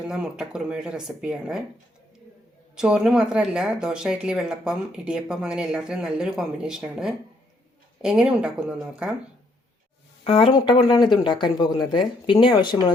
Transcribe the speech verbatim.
മുട്ടക്കുറുമയുടെ റെസിപ്പിയാണ്. ചോറിന് മാത്രമല്ല, ദോശ, ഇഡ്ഡലി, വെള്ളപ്പം, ഇടിയപ്പം അങ്ങനെ എല്ലാത്തിനും നല്ലൊരു കോമ്പിനേഷനാണ്. എങ്ങനെ ഉണ്ടാക്കുന്നത് നോക്കാം. ആറ് മുട്ട കൊണ്ടാണ് ഇത് ഉണ്ടാക്കാൻ പോകുന്നത്. പിന്നെ ആവശ്യമുള്ളത്